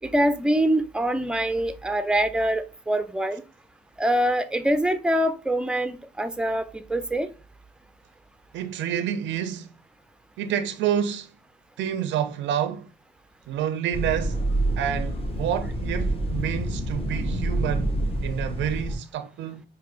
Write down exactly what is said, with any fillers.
It has been on my uh, radar for a while. Uh, it isn't a promant as uh, people say. It really is. It explores themes of love, loneliness, and what if means to be human in a very subtle